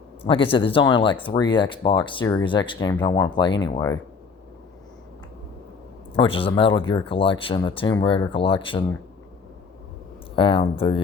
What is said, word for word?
Like I said, there's only like three Xbox Series X games I want to play anyway. Which is a Metal Gear collection, the Tomb Raider collection, and the